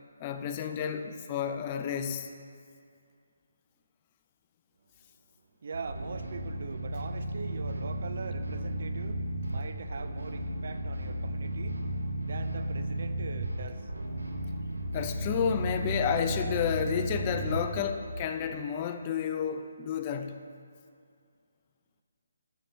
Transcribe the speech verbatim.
uh, presental for a race. Yeah, most people do. But honestly, your local uh, representative might have more impact on your community than the president uh, does. That's true. Maybe I should uh, reach it that local candidate more. Do you do that?